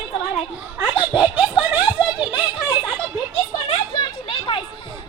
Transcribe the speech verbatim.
आता भेटतीस कोणाच जोडची लेख आहेस, आता भेटतीस कोणाच जोडची लेख आहेस.